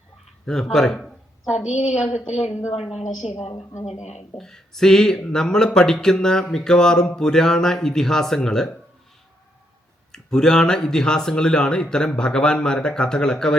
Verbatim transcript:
സതീവിയോഗത്തിൽ എന്തുകൊണ്ടാണ് ശിവൻ അങ്ങനെയായിട്ട്? സി നമ്മൾ പഠിക്കുന്ന മിക്കവാറും പുരാണ ഇതിഹാസങ്ങള് പുരാണ ഇതിഹാസങ്ങളിലാണ് ഇത്തരം ഭഗവാന്മാരുടെ കഥകളൊക്കെ